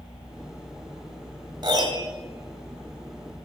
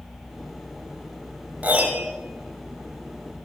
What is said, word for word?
(no speech)